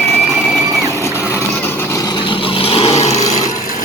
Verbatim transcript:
(no speech)